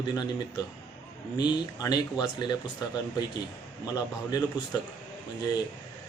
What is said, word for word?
दिनानिमित्त मी अनेक वाचलेल्या पुस्तकांपैकी मला भावलेलं पुस्तक म्हणजे